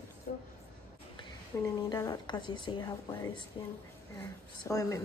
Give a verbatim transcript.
So, we need a lot because you say you have oily skin. Yeah. So, oh,